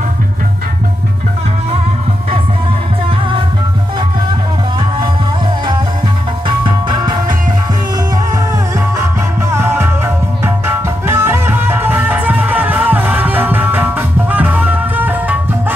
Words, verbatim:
(no speech)